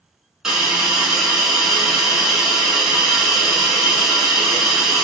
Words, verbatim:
(no speech)